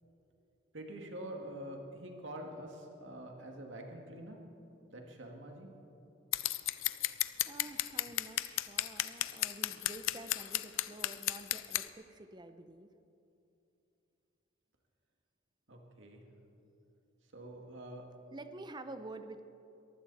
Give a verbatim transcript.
Pretty sure uh, he called us uh, as a vacuum cleaner, that Sharma ji. Uh, I'm not sure. Uh, we break that only the floor, not the electricity, I believe. Okay. So, uh, Let me have a word with